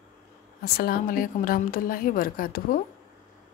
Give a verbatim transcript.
अस्सलाम वालेकुम रहमतुल्लाहि व बरकातुहू।